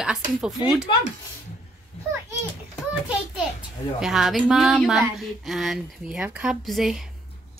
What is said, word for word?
Asking for food. Who eat? Who takes it? We're having Mama and we have Kabze.